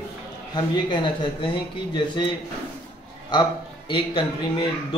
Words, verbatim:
हम ये कहना चाहते हैं कि जैसे आप एक कंट्री में दो